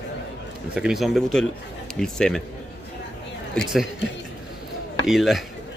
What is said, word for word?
Mi sa che mi sono bevuto il, il seme. Il, se, il